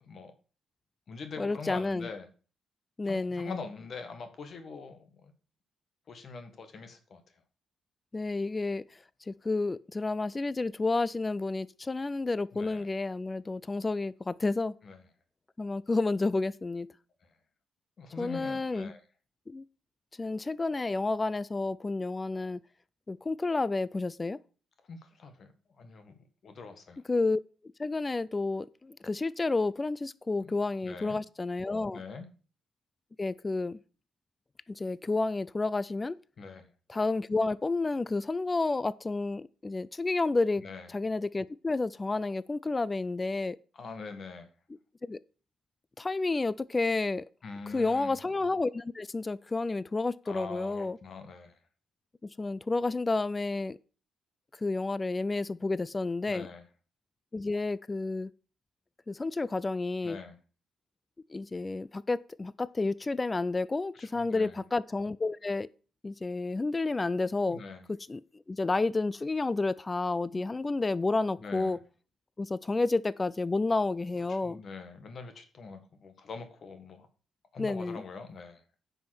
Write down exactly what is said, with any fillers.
뭐 문제되고 그런 어렵지 건 않은 아닌데 상 네네. 상관없는데 아마 보시고 뭐 보시면 더 재밌을 것 같아요. 네. 이게 이제 그 드라마 시리즈를 좋아하시는 분이 추천하는 대로 보는 네. 게 아무래도 정석일 것 같아서 네. 아마 그거 먼저 보겠습니다. 네. 어 선생님은 저는 네. 저는 최근에 영화관에서 본 영화는 그 콘클라베 보셨어요? 콘클라베 아니요. 못 들어봤어요. 그 최근에도 그 실제로 프란치스코 교황이 네. 돌아가셨잖아요. 네. 그게 그 이제 교황이 돌아가시면 네. 다음 교황을 뽑는 그 선거 같은 이제 추기경들이 네. 자기네들끼리 투표해서 정하는 게 콘클라베인데 아 네네. 이제 그 타이밍이 어떻게 그 영화가 음. 상영하고 있는데 진짜 교황님이 아 돌아가셨더라고요. 그렇구나. 네. 그래서 저는 돌아가신 다음에 그 영화를 예매해서 보게 됐었는데 네. 이게 그 그 선출 과정이 네. 이제 바켓 바깥에 유출되면 안 되고 그 그쵸. 사람들이 네. 바깥 정보에 이제 흔들리면 안 돼서 네. 그 주 이제 나이 든 추기경들을 다 어디 한 군데에 몰아 네. 넣고 거기서 정해질 때까지 못 나오게 그쵸. 해요. 네. 몇 날 며칠 동안 그 뭐 가둬 놓고 뭐 한다고 네네. 하더라고요. 네.